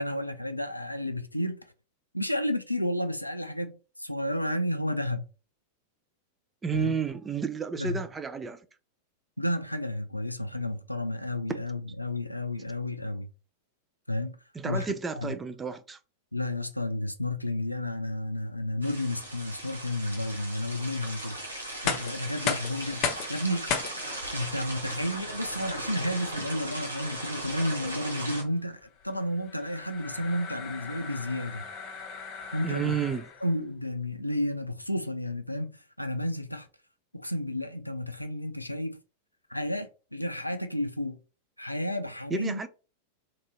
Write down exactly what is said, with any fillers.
انا هقول لك عليه ده اقل بكتير، مش اقل بكتير والله بس اقل حاجات صغيره يعني، هو ذهب. امم لا بس ده دهب حاجه عاليه على فكره. دهب حاجه كويسه وحاجه محترمه قوي قوي قوي قوي قوي قوي، فاهم؟ انت عملت ايه في دهب طيب انت رحت؟ لا يا اسطى السنوركلينج دي انا انا انا انا مدمن سنوركلينج طبعا هو ممتع لاي حد بس انا ممتع بالنسبه لي بزياده. امم قدامي ليا انا بخصوصا يعني، فاهم؟ انا بنزل تحت اقسم بالله انت متخيل ان انت شايف حياه غير حياتك اللي فوق، حياه بحياه يا ابني